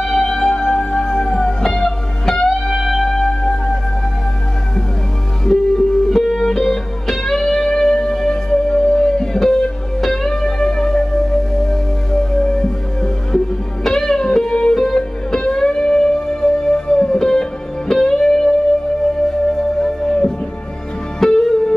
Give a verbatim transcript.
(no speech)